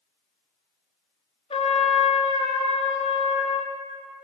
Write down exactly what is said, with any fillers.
(no speech)